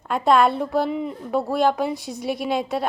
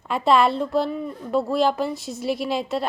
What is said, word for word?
आता आलू पण बघूया आपण शिजले की नाही. तर